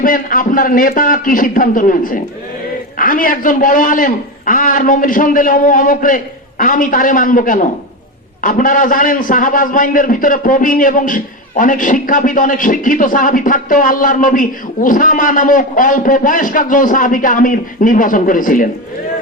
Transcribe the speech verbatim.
আপনার নেতা কি সিদ্ধান্ত রয়েছে। আমি একজন বড় আলেম আর নমিনেশন দিলে অমুক অমুকরে আমি তারে মানবো কেন? আপনারা জানেন সাহাবাজ বাইনদের ভিতরে প্রবীণ এবং অনেক শিক্ষাবিদ অনেক শিক্ষিত সাহাবী থাকতেও আল্লাহর নবী উসামা নামক অল্প বয়স্ক একজন সাহাবীকে আমির নির্বাচন করেছিলেন।